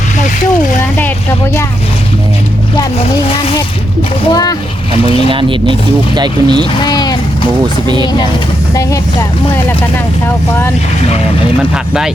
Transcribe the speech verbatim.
ได้สู้นะแดดกับบ่ย่านแม่นย่านบ่มีงานเฮ็ดตัวถ้าบ่มีงานเฮ็ดนี่คิวใจตัวนี้แม่นบ่ฮู้สิไปเฮ็ดหยังได้เฮ็ดก็เมื่อยแล้วก็นั่งเช้าก่อนแม่นอันนี้มันพักได้